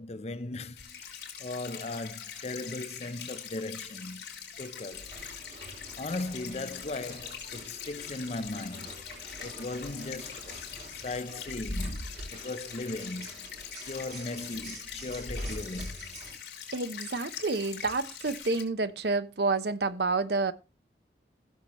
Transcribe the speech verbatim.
the wind, or a terrible sense of direction took us. Honestly, that's why it sticks in my mind. It wasn't just sightseeing, it was living, pure, messy, chaotic living. Exactly. That's the thing. The trip wasn't about the